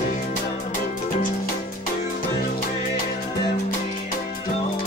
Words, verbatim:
(no speech)